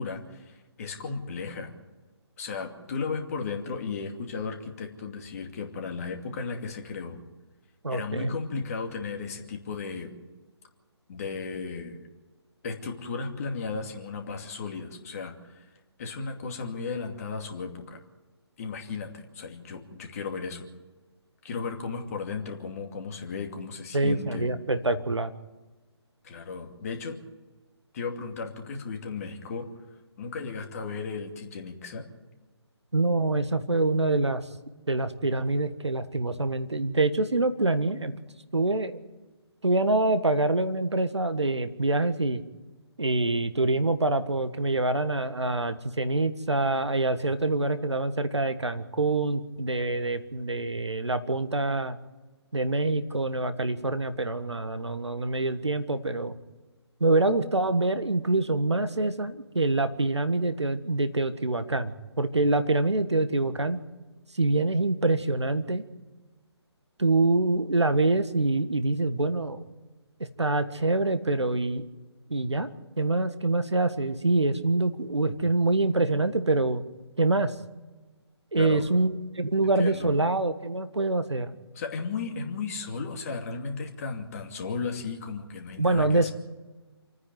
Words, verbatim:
es compleja. O sea, tú lo ves por dentro y he escuchado arquitectos decir que para la época en la que se creó, era Ok, muy complicado tener ese tipo de, de estructuras planeadas sin unas bases sólidas. O sea, es una cosa muy adelantada a su época. Imagínate, o sea, y yo, yo quiero ver eso. Quiero ver cómo es por dentro, cómo, cómo se ve, cómo se sí, sería siente. espectacular. Claro, de hecho, te iba a preguntar, tú que estuviste en México, ¿nunca llegaste a ver el Chichen Itza? No, esa fue una de las, de las pirámides que lastimosamente, de hecho sí lo planeé, pues, estuve, estuve a nada de pagarle a una empresa de viajes y, y turismo para po- que me llevaran a, a Chichén Itzá y a ciertos lugares que estaban cerca de Cancún, de, de, de la punta de México, Nueva California, pero nada, no, no, no me dio el tiempo, pero... Me hubiera gustado ver incluso más esa que la pirámide de, Teo- de Teotihuacán, porque la pirámide de Teotihuacán, si bien es impresionante, tú la ves y, y dices, bueno, está chévere, pero ¿y, y ya? ¿Qué más, qué más se hace? Sí, es un docu- es que es muy impresionante, pero ¿qué más? Es un, Claro, es un lugar entiendo. desolado, ¿qué más puedo hacer? O sea, es muy, es muy solo, o sea, realmente es tan, tan solo así como que no hay nada Bueno, que des- hacer.